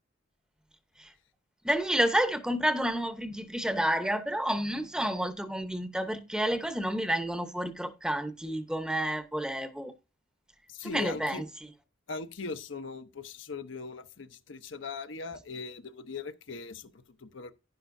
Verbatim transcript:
Danilo, sai che ho comprato una nuova friggitrice ad aria, però non sono molto convinta perché le cose non mi vengono fuori croccanti come volevo. Tu che Sì, ne anche, pensi? anch'io sono un possessore di una friggitrice ad aria e devo dire che soprattutto per